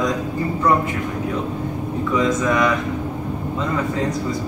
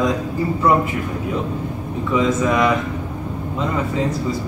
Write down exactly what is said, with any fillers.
An impromptu video because uh, one of my friends who's